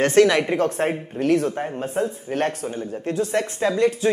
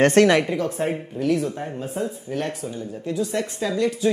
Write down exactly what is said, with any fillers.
जैसे ही nitric oxide release होता है मसल्स रिलैक्स होने लग जाती है। जो सेक्स टैबलेट्स जो